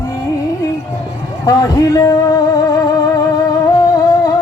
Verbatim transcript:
আহিলেও